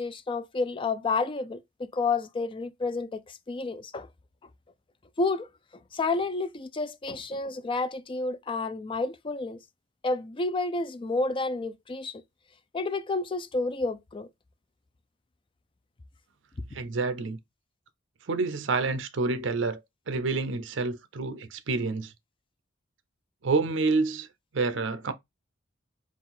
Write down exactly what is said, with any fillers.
now feel uh, valuable because they represent experience. Food silently teaches patience, gratitude, and mindfulness. Every bite is more than nutrition, it becomes a story of growth. Exactly. Food is a silent storyteller, revealing itself through experience. Home meals were uh, com-